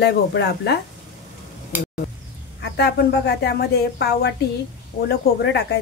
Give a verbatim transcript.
भोपळा आपला. आता आपण बघा त्यामध्ये पाव वाटी ओलं खोबरं टाकायचं.